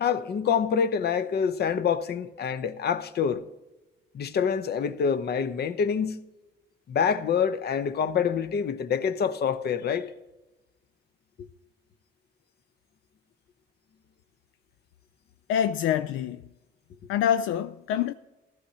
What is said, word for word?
have incorporated like uh, sandboxing and app store disturbance with uh, mild maintenance, backward and compatibility with decades of software, right? Exactly. And also, coming to